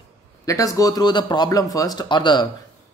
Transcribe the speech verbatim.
Let us go through the problem first, or the